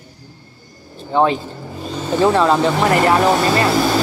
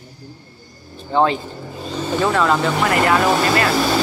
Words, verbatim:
Rồi, cái chú nào làm được máy này ra luôn nha mấy anh.